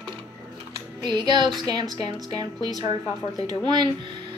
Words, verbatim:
Here you go. Scan, scan, scan. Please hurry. five, four, three, two, one.